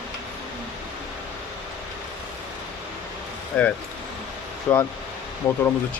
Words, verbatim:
Evet. Şu an motorumuzu